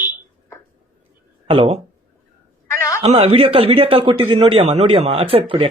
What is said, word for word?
Hello ಅಮ್ಮ, video call video call ಕೊಟ್ಟಿದ್ದೀನಿ ನೋಡಿ ಅಮ್ಮ, ನೋಡಿ ಅಮ್ಮ, ಅಕ್ಸೆಪ್ಟ್ ಕೊಡಿ.